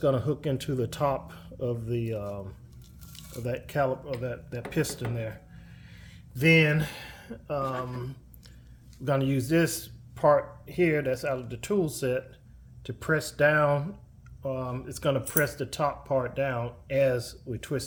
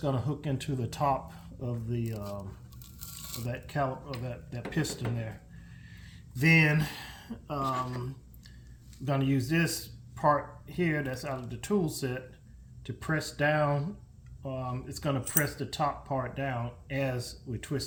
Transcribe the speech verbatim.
going to hook into the top of the um, of that calip of that that piston there. Then um, I'm going to use this part here that's out of the tool set to press down. Um, it's going to press the top part down as we twist